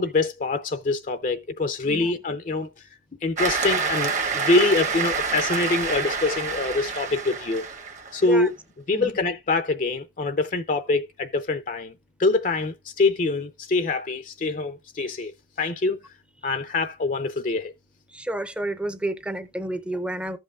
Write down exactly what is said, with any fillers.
the best parts of this topic. It was really an you know interesting and really uh, you know fascinating uh, discussing uh, this topic with you. Yeah. So we will connect back again on a different topic at different time. Till the time, stay tuned, stay happy, stay home, stay safe. Thank you, and have a wonderful day ahead. Sure, sure. It was great connecting with you, and I